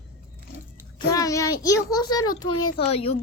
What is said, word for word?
그러면 이 호스를 통해서 여기